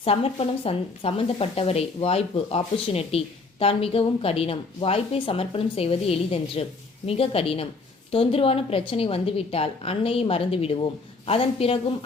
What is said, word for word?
சமர்ப்பணம் சந் சம்பந்தப்பட்டவரை வாய்ப்பு ஆப்பர்ச்சுனிட்டி தான் மிகவும் கடினம். வாய்ப்பை சமர்ப்பணம் செய்வது எளிதென்று மிக கடினம். தொந்தரவான பிரச்சனை வந்துவிட்டால் அன்னையை மறந்து விடுவோம். அதன் பிறகும்